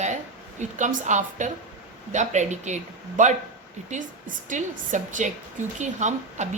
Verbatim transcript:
it comes after the predicate but it is still subject, क्योंकि हम अभी